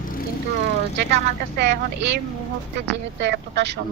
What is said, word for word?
কিন্তু যেটা আমার কাছে এখন এই মুহূর্তে যেহেতু এতটা